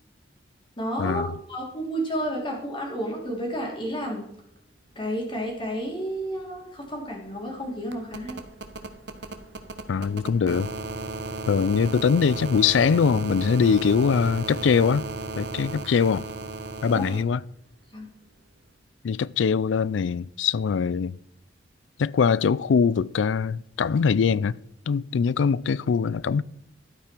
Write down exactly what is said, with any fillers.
Nó Ừm. nó cũng vui chơi với cả khu ăn uống các thứ, với cả ý là cái cái cái, ơ, không phong cảnh nó với không khí của nó khá hay. Ờ, vậy cũng được. Rồi như tôi tính đi chắc buổi sáng đúng không? Mình sẽ đi kiểu uh, cáp treo á. Phải cái cáp treo không? Ở Bà Nại quá. Đi cáp treo lên này, xong rồi chắc qua chỗ khu vực uh, cổng thời gian hả? Tôi, tôi nhớ có một cái khu gọi là cổng